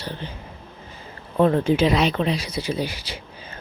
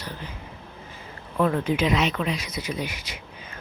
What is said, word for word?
হবে। ওরও দুইটা রায়গড়ার সাথে চলে এসেছে।